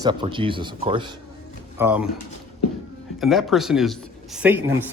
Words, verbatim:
except for Jesus, of course. Um, and that person is Satan himself.